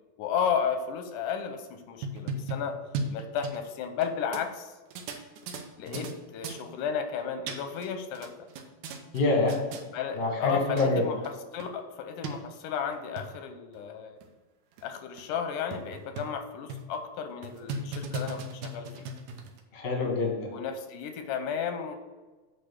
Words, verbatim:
وآه فلوس أقل بس مش مشكلة، بس أنا مرتاح نفسيًا، بل بالعكس لقيت شغلانة كمان إضافية اشتغلتها. ياه! فل ده حاجة آه، حلوة فلقيت جدًا. المحصّلة فلقيت المحصّلة عندي آخر ال آخر الشهر يعني بقيت باجمّع فلوس أكتر من الشركة اللي أنا كنت شغّال فيها. حلو جدًا. ونفسيتي تمام